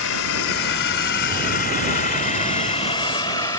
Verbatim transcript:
(no speech)